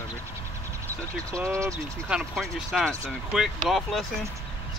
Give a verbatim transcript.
Set your club, you can kind of point your stance. And a quick golf lesson,